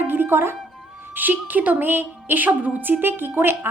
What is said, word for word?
গিরি করা। শিক্ষিত মেয়ে এসব রুচিতে কি করে